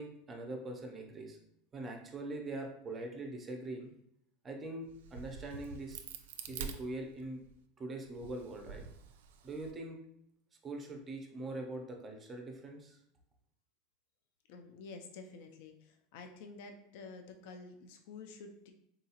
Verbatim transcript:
another person agrees when actually they are politely disagreeing. I think understanding this is a cruel in today's global world, right? Do you think school should teach more about the cultural difference? Um, yes, definitely. I think that uh, the cul- school should t-